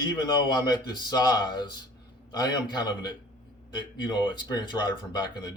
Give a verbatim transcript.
even though I'm at this size, I am kind of an, you know, experienced rider from back in the day.